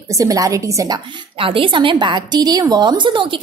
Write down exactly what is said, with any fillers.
Similarities ഉണ്ട്. അതേസമയം ബാക്ടീരിയയും വേംസും നോക്കി